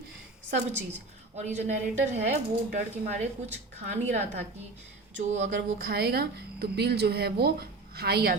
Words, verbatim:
सब चीज़। और ये जो नरेटर है वो डर के मारे कुछ खा नहीं रहा था कि जो अगर वो खाएगा तो बिल जो है वो हाई आ